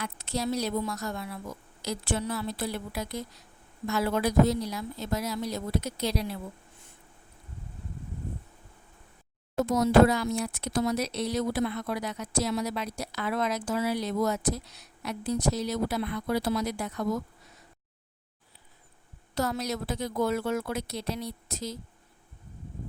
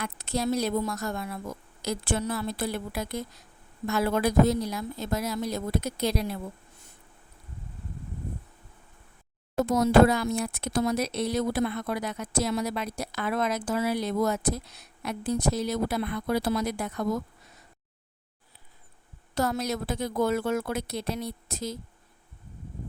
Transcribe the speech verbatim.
আজকে আমি লেবু মাখা বানাবো। এর জন্য আমি তো লেবুটাকে ভালো করে ধুয়ে নিলাম। এবারে আমি লেবুটাকে কেটে নেব। তো বন্ধুরা, আমি আজকে তোমাদের এই লেবুটা মাখা করে দেখাচ্ছি। আমাদের বাড়িতে আরও আর এক ধরনের লেবু আছে, একদিন সেই লেবুটা মাখা করে তোমাদের দেখাবো। তো আমি লেবুটাকে গোল গোল করে কেটে নিচ্ছি।